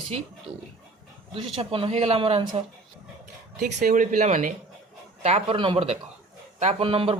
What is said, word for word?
দুই दुई छप्पन हो गला आमर आंसर। ठीक से भाई पिला माने तापर नंबर देख तापर नंबर